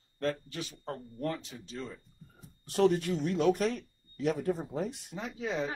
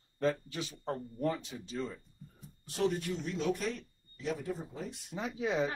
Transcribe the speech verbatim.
that just want to do it. So did you relocate? You have a different place? Not yet.